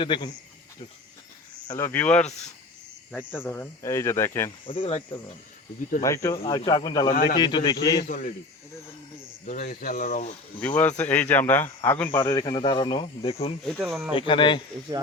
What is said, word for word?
দেখুন hello viewers, লাইটটা ধরেন, এই যে দেখেন ওদিকে লাইটটা ধরেন, ভাই তো একটু আগুন জ্বালান দেখি, একটু দেখি ধরে গেছে আল্লাহর রহমত। ভিউয়ার্স এই যে আমরা আগুন পাড়ের এখানে দাঁড়ানো, দেখুন এখানে